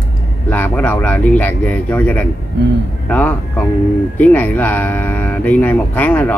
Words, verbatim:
là bắt đầu là liên lạc về cho gia đình. Ừ. Đó, còn chuyến này là đi nay một tháng rồi.